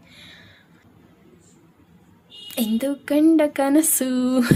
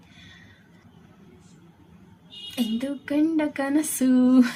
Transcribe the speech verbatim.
ಎಂದು ಕಂಡ ಕನಸು